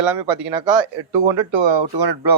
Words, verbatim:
எல்லாமே பாத்தீங்கன்னாக்கா two hundred two hundred flow